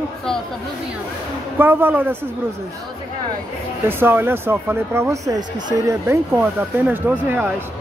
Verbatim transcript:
Só, só blusinha. Qual é o valor dessas blusas? doze reais. Pessoal, olha só, falei pra vocês que seria bem conta, apenas doze reais.